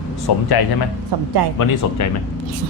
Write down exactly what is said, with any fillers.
สมใจใช่ไหมสมใจวันนี้สมใจไหม